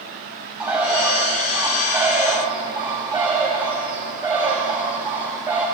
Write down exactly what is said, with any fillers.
(no speech)